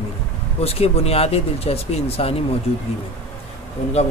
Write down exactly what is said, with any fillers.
उसकी बुनियादी दिलचस्पी इंसानी मौजूदगी में। तो उनका